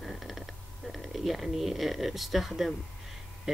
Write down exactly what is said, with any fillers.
يعني استخدم